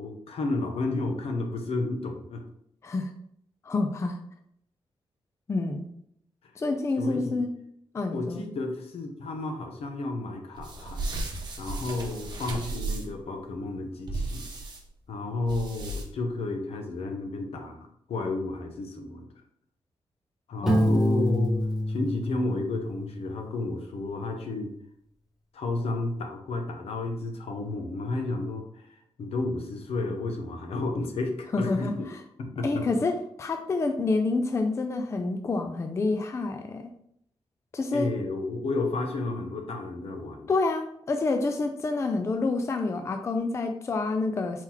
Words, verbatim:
我看了老半天，我看的不是很懂的，好吧，嗯，最近是不是？所以啊，你说，我记得是他们好像要买卡牌，然后放进那个宝可梦的机器，然后就可以开始在那边打怪物还是什么的。然后哦，前几天我一个同学他跟我说，他去超商打怪打到一只超猛，他还想说，你都五十岁了，为什么还要玩这个？哎，可是他那个年龄层真的很广，很厉害，哎，就哎、是我我有发现有很多大人在玩。对啊，而且就是真的很多路上有阿公在抓那个